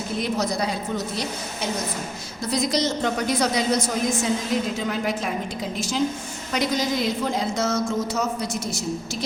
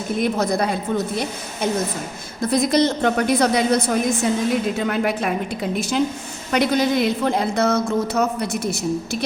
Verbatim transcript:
के लिए बहुत ज़्यादा हेल्पफुल होती है alluvial soil. The physical properties of the alluvial soil is generally determined by climatic condition, particularly rainfall and the growth of vegetation. ठीक है।